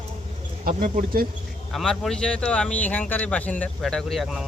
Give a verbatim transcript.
আপনার পরিচয়? আমার পরিচয় তো আমি এখানকারই বাসিন্দা, ভেটাগুড়ি এক নম্বর।